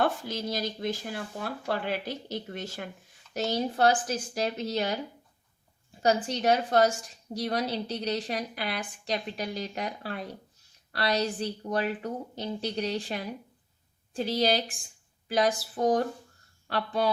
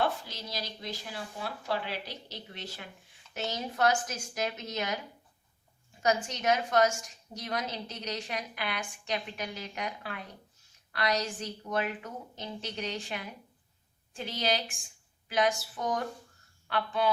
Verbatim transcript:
of linear equation upon quadratic equation. So in first step here, consider first given integration as capital letter I. I is equal to integration three x plus four upon